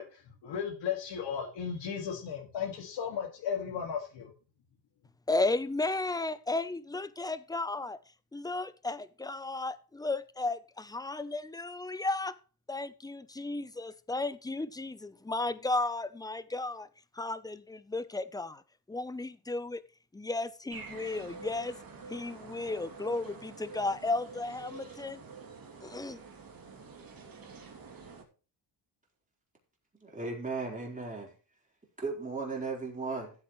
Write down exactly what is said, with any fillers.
will bless you all in Jesus' name. Thank you so much, every one of you. Amen. Hey, look at God. Look at God. Look at hallelujah. Thank you, Jesus. Thank you, Jesus. My God, my God. Hallelujah. Look at God. Won't he do it? Yes, he will. Yes, he will. Glory be to God. Elder Hamilton. Amen. Amen. Good morning, everyone.